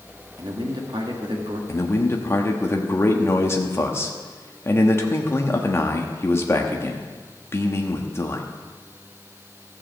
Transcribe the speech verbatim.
And the wind departed with a, and the wind departed with a great noise and fuss, and in the twinkling of an eye he was back again, beaming with delight.